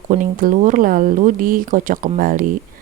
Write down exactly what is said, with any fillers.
kuning telur lalu dikocok kembali.